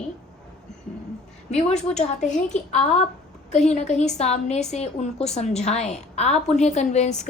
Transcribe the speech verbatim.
viewers वो चाहते हैं कि आप कहीं ना कहीं सामने से उनको समझाएं, आप उन्हें कन्विंस